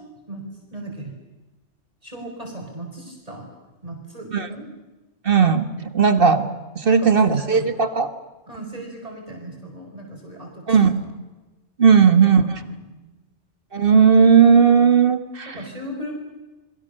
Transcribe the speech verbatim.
なんだっけ、松下さん、松下、松、うん、うん、なんか、それってなんだ、政治家か？うん、政治家みたいな人の、なんかそういう後とか。うん、うん、うん。うーん。なんか修復